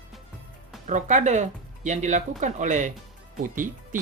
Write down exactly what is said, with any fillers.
Rokade yang dilakukan oleh putih